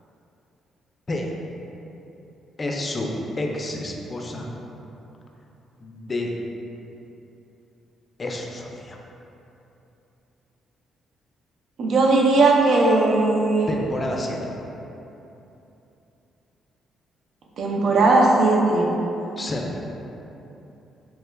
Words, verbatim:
D es su ex esposa. D es su socia. Yo diría que... Temporada siete. Temporada siete. Sí.